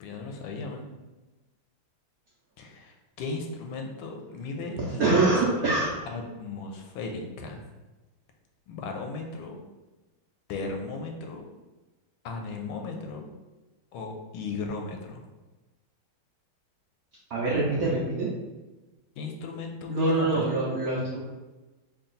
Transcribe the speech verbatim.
Pues yo no lo sabía, man. ¿Qué instrumento mide la presión atmosférica? ¿Barómetro, termómetro, anemómetro o higrómetro? A ver, repite, repite. ¿Qué instrumento No, mide no, la no, presión? lo, lo,